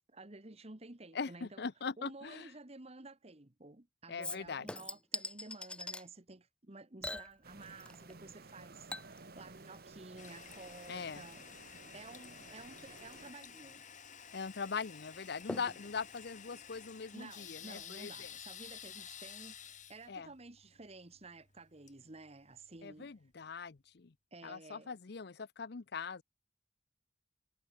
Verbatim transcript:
às vezes a gente não tem tempo, né? Então, o molho já demanda tempo. É Agora, o verdade. nhoque também demanda, né? Você tem que ma- misturar a massa, depois você faz lá a minhoquinha, É, corta. É um, é um, tra- é um trabalhinho. é um trabalhinho, é verdade. Não dá, não dá pra fazer as duas coisas no mesmo Não, dia, né? não, Por não dá. exemplo. Essa vida que a gente tem era É, totalmente diferente na época deles, né? é Assim, verdade. Elas só é, faziam e só ficavam em casa.